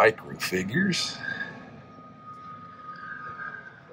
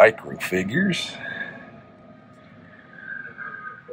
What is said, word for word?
Micro figures.